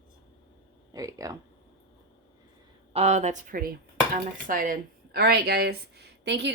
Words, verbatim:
There you go. Oh, that's pretty. I'm excited. All right, guys. Thank you.